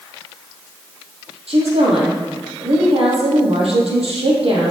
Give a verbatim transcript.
Choose one. Leave acid and wash it to shake down.